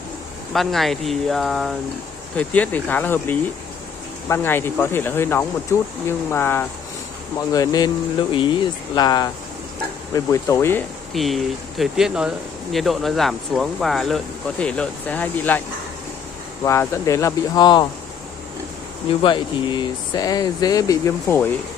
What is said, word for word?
Ban ngày thì uh, thời tiết thì khá là hợp lý. Ban ngày thì có thể là hơi nóng một chút, nhưng mà mọi người nên lưu ý là về buổi tối ấy, thì thời tiết nó nhiệt độ nó giảm xuống và lợn có thể lợn sẽ hay bị lạnh và dẫn đến là bị ho. Như vậy thì sẽ dễ bị viêm phổi.